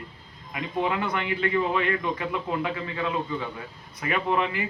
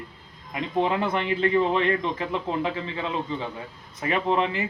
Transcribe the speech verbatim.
आणि पोरांना सांगितलं की बाबा हे डोक्यातला कोंडा कमी करायला उपयोगाचा आहे. सगळ्या पोरांनी